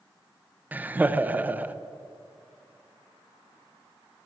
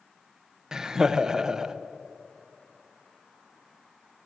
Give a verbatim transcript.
(no speech)